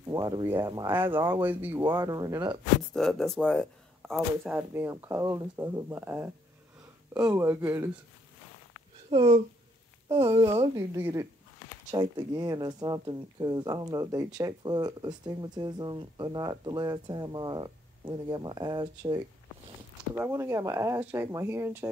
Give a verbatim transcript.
watery eye. My eyes always be watering it up and stuff. That's why I always have the damn cold and stuff in my eye. Oh my goodness. So, I don't know, I need to get it checked again or something, because I don't know if they checked for astigmatism or not the last time I went and got my eyes checked. Because I went and got my eyes checked, my hearing checked.